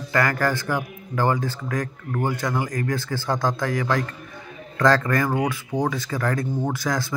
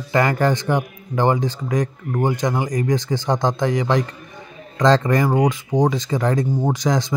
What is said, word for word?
Tank है इसका, double disc brake, dual channel ABS के साथ आता है ये bike. Track, rain, road, sport इसके राइडिंग मोड्स हैं इसमें।